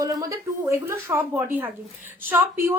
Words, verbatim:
এগুলোর মধ্যে টু এগুলো সব বডি হাগিং, সব পিওর